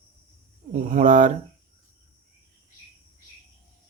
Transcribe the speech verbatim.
ঘোড়ার